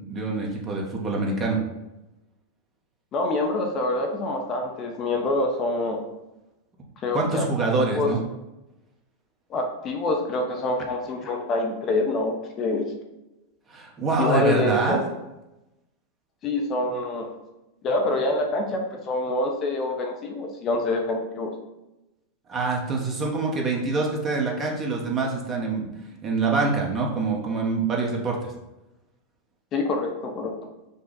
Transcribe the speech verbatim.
de un equipo de fútbol americano? No, miembros, la verdad que son bastantes. Miembros son, creo que ¿Cuántos jugadores, activos, no? activos creo que son como cincuenta y tres, ¿no? Que Wow, ¿de igual eh, son, verdad? sí, son, ya, pero ya en la cancha, pues son once ofensivos y once defensivos. Ah, entonces son como que veintidós que están en la cancha y los demás están en, en la banca, ¿no? Como, como en varios deportes. Sí, correcto, correcto.